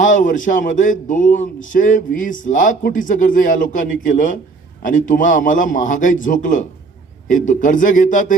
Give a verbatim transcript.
दहा वर्षामध्ये दोनशे वीस लाख कोटीचं कर्ज या लोकांनी केलं आणि तुम्हा आम्हाला महागाईत झोकलं. हे कर्ज घेतात